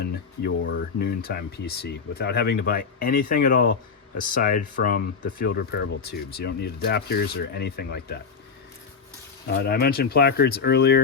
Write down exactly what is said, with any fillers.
your Noontime P C without having to buy anything at all aside from the field repairable tubes. You don't need adapters or anything like that. Uh, I mentioned placards earlier.